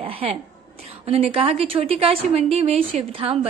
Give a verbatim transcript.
है। उन्होंने कहा कि छोटी काशी मंडी में शिवधाम